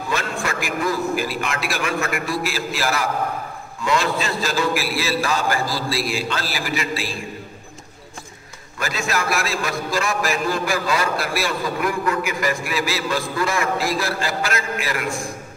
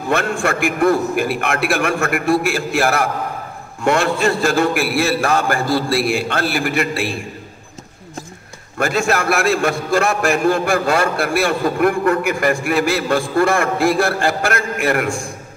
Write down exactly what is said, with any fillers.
एक सौ बयालीस यानी आर्टिकल एक सौ बयालीस के इख्तियारात मौजूद जगहों के लिए लामहदूद नहीं है, अनलिमिटेड नहीं है। मजलिस आमला ने मज़कूरा पहलुओं पर गौर करने और सुप्रीम कोर्ट के फैसले में मज़कूरा और दीगर अपरेंट एरर्स